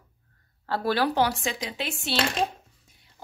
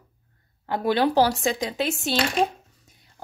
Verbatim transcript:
Agulha um ponto setenta e cinco.